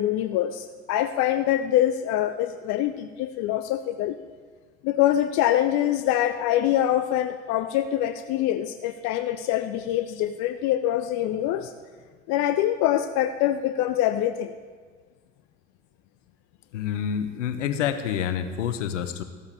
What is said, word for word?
universe. I find that this uh, is very deeply philosophical because it challenges that idea of an objective experience. If time itself behaves differently across the universe, then I think perspective becomes everything. Mm, mm, exactly, and it forces us to